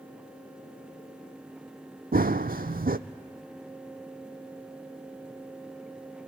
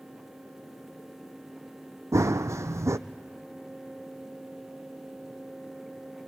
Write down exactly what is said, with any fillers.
(no speech)